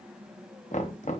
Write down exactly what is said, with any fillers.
(no speech)